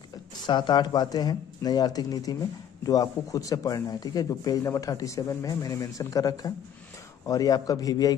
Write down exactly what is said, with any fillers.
सात आठ बातें हैं नई आर्थिक नीति में जो आपको खुद से पढ़ना है, ठीक है, जो पेज नंबर थर्टी सेवन में है, मैंने मेंशन कर रखा है। और ये आपका वी वी आई